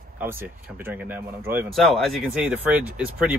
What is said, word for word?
Obviously, can't be drinking them when I'm driving. So, as you can see, the fridge is pretty